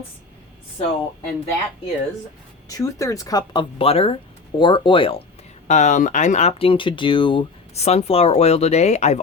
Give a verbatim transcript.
So, and that is two-thirds cup of butter or oil. Um, I'm opting to do sunflower oil today. I've